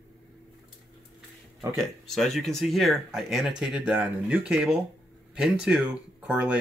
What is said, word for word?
Okay, so as you can see here, I annotated on a new cable, pin two, correlated